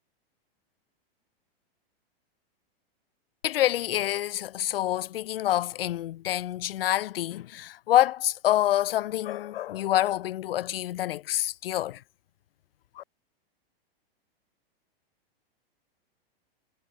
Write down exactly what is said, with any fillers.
It really is. So, speaking of intentionality, what's uh, something you are hoping to achieve the next year?